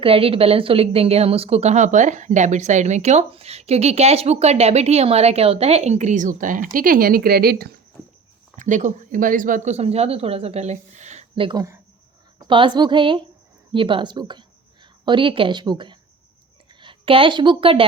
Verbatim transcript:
Credit balance तो लिख देंगे हम उसको कहाँ पर, डेबिट साइड में। क्यों? क्योंकि कैश बुक का डेबिट ही हमारा क्या होता है, इंक्रीज होता है। ठीक है, यानी क्रेडिट, देखो एक बार इस बात को समझा दो थोड़ा सा पहले। देखो पासबुक है ये ये पासबुक है और ये कैश बुक है। कैश बुक का